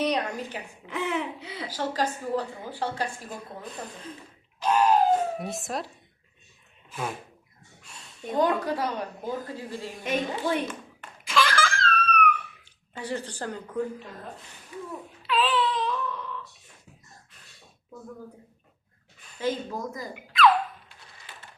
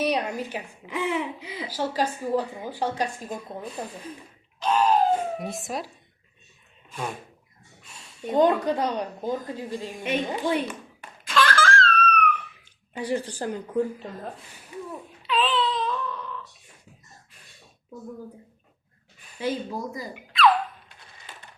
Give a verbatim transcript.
راه الكاسكي شال الكاسكي وطرو شال الكاسكي كوكولو طازه نيسور горка да var горка gibi değil ey koy hazır tutsam ben kurtum da oldu oldu ey boldu